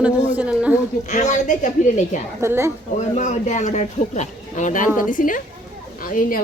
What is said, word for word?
আমার দেখা ফিরে লেখা তাহলে ওই মা ওটা আমার ঠোকরা আমার ডান দিছি না